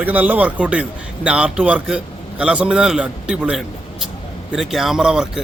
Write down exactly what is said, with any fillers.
അതൊക്കെ നല്ല വർക്കൗട്ട് ചെയ്തു. പിന്നെ ആർട്ട് വർക്ക്, കലാസംവിധാനമല്ല, അടിപൊളിയായിട്ടുണ്ട്. പിന്നെ ക്യാമറ വർക്ക്,